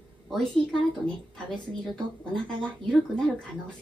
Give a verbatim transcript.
美味しいからとね、食べ過ぎるとお腹が緩くなる可能性